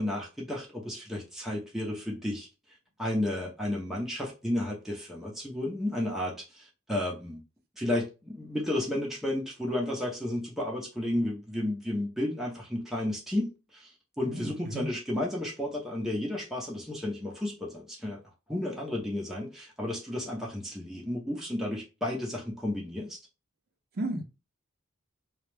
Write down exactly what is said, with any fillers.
nachgedacht, ob es vielleicht Zeit wäre für dich, eine eine Mannschaft innerhalb der Firma zu gründen? Eine Art, ähm, vielleicht mittleres Management, wo du einfach sagst: „Das sind super Arbeitskollegen, wir wir wir bilden einfach ein kleines Team und wir Mhm, suchen uns eine mhm. gemeinsame Sportart, an der jeder Spaß hat.“ Das muss ja nicht immer Fußball sein, das kann ja hundert andere Dinge sein, aber dass du das einfach ins Leben rufst und dadurch beide Sachen kombinierst? Hm.